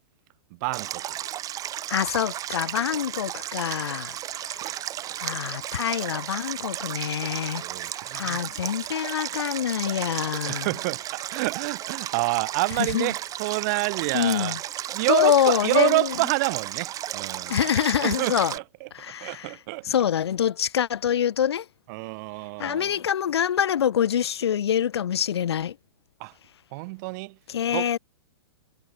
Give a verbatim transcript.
バンコク。あ、そっか、バンコクか。あ、タイはバンコクね。あ、全然わかんないや。ああ、あんまりね、東南アジア、うん、ヨーロッパ、ヨーロッパ派だもんね。うん、そう。そうだね、どっちかというとね。アメリカも頑張ればごじゅっ州言えるかもしれない。あ、本当に？け